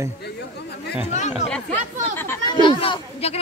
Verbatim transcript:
Yo creo